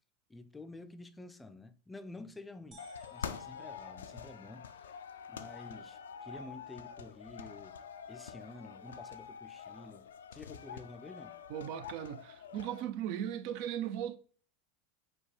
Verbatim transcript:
E tô meio que descansando, né? Não, não que seja ruim, assim, sempre é válido, sempre é bom, mas queria muito ter ido pro Rio esse ano. Ano passado eu fui pro Chile. Você já foi pro Rio alguma vez, não? Pô, bacana. Nunca fui pro Rio e tô querendo voltar.